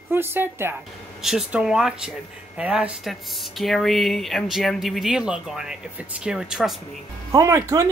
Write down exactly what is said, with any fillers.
Who said that? Just don't watch it. It has that scary M G M D V D logo on it. If it's scary, trust me. Oh my goodness!